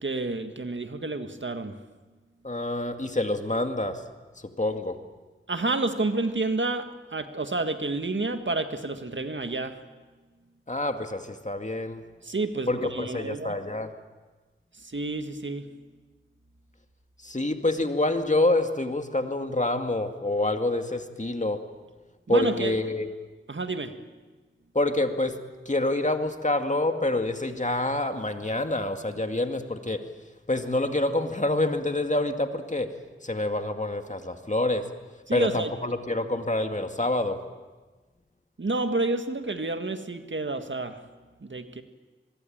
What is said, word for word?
que, que me dijo que le gustaron. Ah, y se los mandas, supongo. Ajá, los compro en tienda, a- o sea, de que en línea para que se los entreguen allá. Ah, pues así está bien. Sí, pues Porque pues ella mi... está allá. Sí, sí, sí. Sí, pues igual yo estoy buscando un ramo o algo de ese estilo. Bueno, que... Porque, Ajá, dime. porque pues quiero ir a buscarlo, pero ese ya mañana, o sea, ya viernes, porque pues no lo quiero comprar obviamente desde ahorita porque se me van a poner feas las flores, Sí, o pero sea, tampoco lo quiero comprar el mero sábado. no, pero yo siento que el viernes sí queda, o sea, de que...